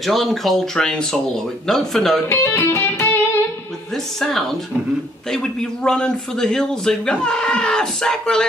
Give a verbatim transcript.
John Coltrane solo, note for note. With this sound, mm-hmm. they would be running for the hills. They'd go, ah, sacrilege!